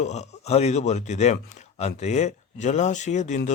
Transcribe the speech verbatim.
ಹರಿದು ಬರುತ್ತಿದೆ. ಅಂತೆಯೇ ಜಲಾಶಯದಿಂದ